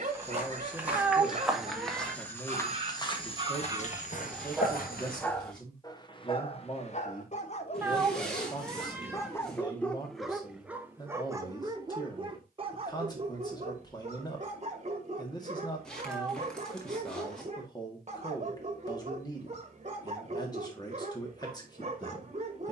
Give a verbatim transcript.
Consequences are plain enough, and this is not the time to criticize the whole code. Those were needed, and magistrates to execute them.